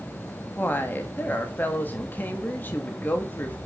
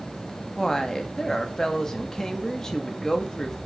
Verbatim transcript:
Why, there are fellows in Cambridge who would go through